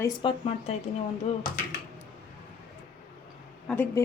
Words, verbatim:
Rice Baat ಮಾಡ್ತಾಯಿದ್ದೀನಿ. ಒಂದು ಅದಕ್ಕೆ